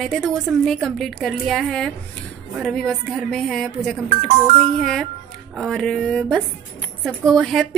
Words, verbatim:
तो वो सब हमने कंप्लीट कर लिया है और अभी बस घर में है, पूजा कंप्लीट हो गई है और बस सबको हैप्पी